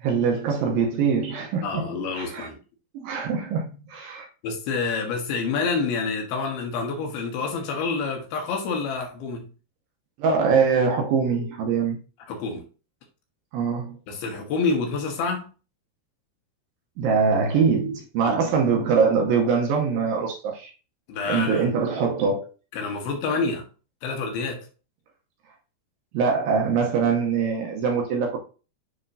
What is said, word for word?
اللي الكسر بيطير. اه الله المستعان. بس بس اجمالا يعني طبعا انت عندكم في انتوا اصلا شغال قطاع خاص ولا حكومي؟ لا، آه، حكومي حاليا. حكومي. اه. بس الحكومي و12 ساعه. ده اكيد، ما اه اصلا بيبقى بيبقى نظام روستر. انت ده انت بتحطه. كان المفروض تمانية، ثلاث ورديات. لا، آه، مثلا، آه، زي ما قلت لك،